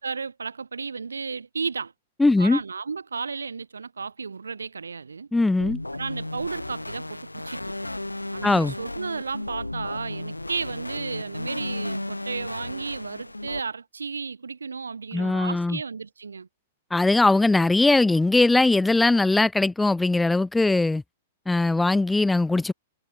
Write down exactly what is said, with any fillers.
வீட்டுக்காரு பழக்கப்படி வந்து டீ தான். ம்ஹ்ம். ஆனா நாம்ப காலையில எந்திரிச்சோன காஃபி உட்றதே கிடையாது. ம்ஹ்ம். ஆனா அந்த பவுடர் காப்பி தான் போட்டு குடிச்சிட்டுருப்பேன். ஆனா அவர் ஆவ். சொல்றதெல்லாம் பார்த்தா, எனக்கே வந்து அந்த மேரி கொட்டைய வாங்கி வறுத்து, அரைச்சி குடிக்கணும் அப்படிங்கிற ஒரு ஆ. ஆசையே வந்துருச்சுங்க. அதுங்க அவங்க நெறைய எங்கெல்லாம் எதெல்லாம் நல்லா கிடைக்கும் அப்படிங்கிற அளவுக்கு அ வாங்கி நாங்க குடிச்சு